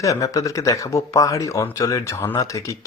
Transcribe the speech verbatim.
আমি আপনাদেরকে দেখাবো পাহাড়ি অঞ্চলের ঝর্ণা থেকে